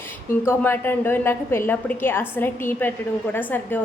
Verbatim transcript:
ఇంకో మాట అండో, నాకు పెళ్ళప్పటికి అసలు టీ పెట్టడం కూడా సరిగ్గా